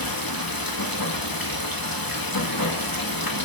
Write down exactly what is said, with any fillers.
(no speech)